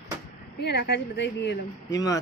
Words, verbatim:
রাখা ছিল তাই দিয়ে এলাম।